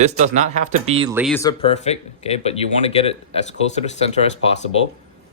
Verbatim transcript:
This does not have to be laser perfect, okay, but you want to get it as close to the center as possible.